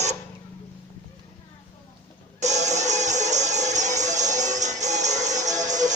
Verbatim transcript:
(no speech)